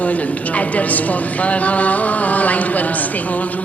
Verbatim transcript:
Adder's for blind worm sting.